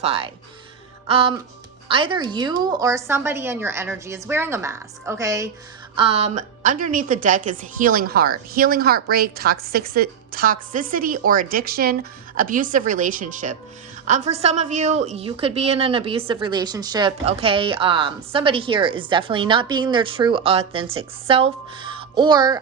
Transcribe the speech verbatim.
Um, either you or somebody in your energy is wearing a mask, okay? Um, underneath the deck is healing heart, healing heartbreak, toxic, toxicity or addiction, abusive relationship. Um, for some of you, you could be in an abusive relationship, okay? Um, somebody here is definitely not being their true, authentic self, or